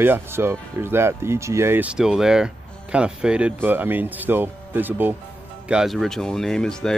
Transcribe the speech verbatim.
Yeah, so there's that. The E G A is still there, kind of faded, but I mean, still visible. Guy's original name is there.